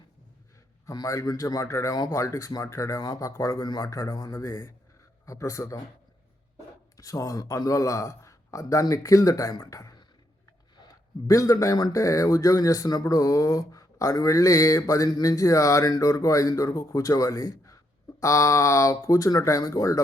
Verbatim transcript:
అమ్మాయిల గురించి మాట్లాడామా, పాలిటిక్స్ మాట్లాడామా, పక్క వాళ్ళ గురించి మాట్లాడామా అన్నది అప్రస్తుతం. సో అందువల్ల దాన్ని కిల్ ద టైం అంటారు. బిల్ ద టైం అంటే ఉద్యోగం చేస్తున్నప్పుడు అక్కడికి వెళ్ళి పదింటి నుంచి ఆరింటి వరకు ఐదింటి వరకు కూర్చోవాలి. ఆ కూర్చున్న టైంకి వాళ్ళు